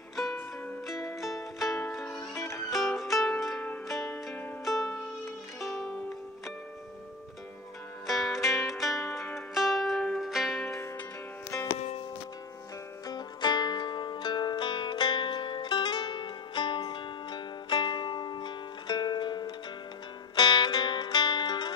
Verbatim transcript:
(no speech)